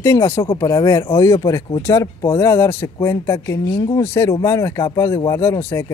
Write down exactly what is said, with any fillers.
tengas ojos para ver, oído para escuchar, podrás darse cuenta que ningún ser humano es capaz de guardar un secreto.